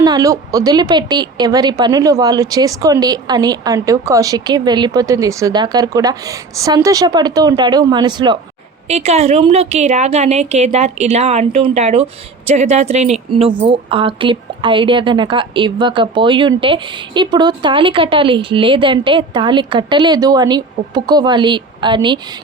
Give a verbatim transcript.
నాలు వదిలిపెట్టి ఎవరి పనులు వాళ్ళు చేసుకోండి అని అంటూ కౌశిక్కి వెళ్ళిపోతుంది. సుధాకర్ కూడా సంతోషపడుతూ ఉంటాడు మనసులో. ఇక రూమ్లోకి రాగానే కేదార్ ఇలా అంటూ ఉంటాడు జగదాత్రిని, నువ్వు ఆ క్లిప్ ఐడియా గనక ఇవ్వకపోయి ఉంటే ఇప్పుడు తాళి కట్టాలి, లేదంటే తాళి కట్టలేదు అని ఒప్పుకోవాలి అని